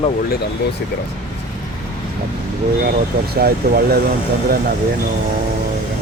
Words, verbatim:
ಒಳ್ಳೇದು ಅನುಭವಿಸಿದ್ದೀರ? ನಮಗೂ ಅರವತ್ತು ವರ್ಷ ಆಯಿತು. ಒಳ್ಳೇದು ಅಂತಂದರೆ ನಾವೇನು